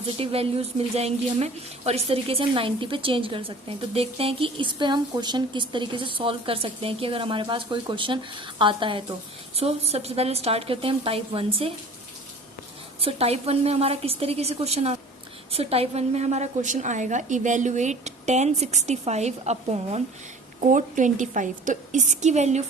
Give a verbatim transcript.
Positive values मिल जाएंगी हमें और इस तरीके से हम नाइन्टी पे चेंज कर सकते हैं। तो देखते हैं कि इस पे हम क्वेश्चन किस तरीके से सॉल्व कर सकते हैं कि अगर हमारे पास कोई क्वेश्चन आता है तो। सो so, सबसे पहले स्टार्ट करते हैं हम टाइप वन से। सो so, टाइप वन में हमारा किस तरीके से क्वेश्चन आता है। सो टाइप वन में हमारा क्वेश्चन आएगा evaluate tan sixty five upon coat twenty five. तो इसकी वैल्यू